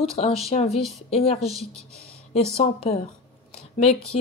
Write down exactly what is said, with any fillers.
outre un chien vif, énergique et sans peur, mais qui